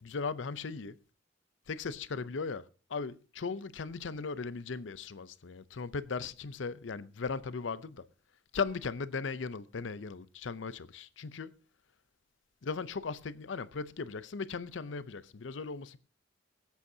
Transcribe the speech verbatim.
Güzel abi, hem şey iyi. Tek ses çıkarabiliyor ya. Abi çoğunlukla kendi kendine öğrenebileceğim bir enstrüman aslında. Yani trompet dersi kimse, yani veren tabii vardır da. Kendi kendine deney yanıl, deney yanıl, çalmaya çalış. Çünkü zaten çok az teknik, aynen pratik yapacaksın ve kendi kendine yapacaksın. Biraz öyle olması